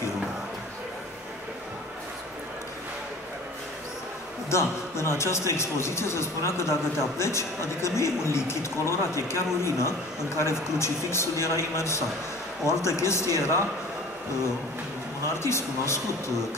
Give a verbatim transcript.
Da, în această expoziție se spunea că dacă te apleci, adică nu e un lichid colorat, e chiar urină în care crucifixul era imersat. O altă chestie era uh, un artist cunoscut,